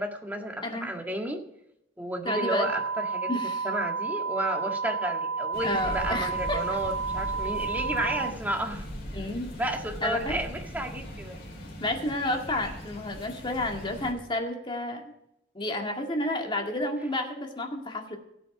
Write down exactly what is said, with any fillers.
بدخل مثلا افتح انا انغامي واجيب تعالي اللي هو بقى اكتر حاجات بتتسمع دي و- واشتغل ويجز اه بقى مهرجانات مش عارفه مين اللي يجي معايا هسمعه أمم. بقى انا سلطان بحس آه، ميكس عجيب كده. بحس ان انا واقفه عن المهرجانات شويه عن دلوقتي عن السلكه دي. انا بحس ان انا بعد كده ممكن بقى احب اسمعهم في حفله